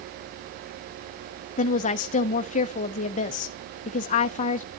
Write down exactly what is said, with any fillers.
Then was I still more fearful of the abyss, because I fired